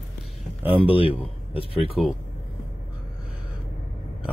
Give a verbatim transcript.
Unbelievable. That's pretty cool.